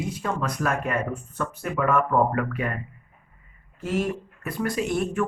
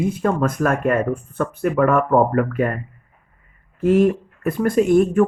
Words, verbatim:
बीच का मसला क्या है दोस्तों, सबसे बड़ा प्रॉब्लम क्या है कि इसमें से एक जो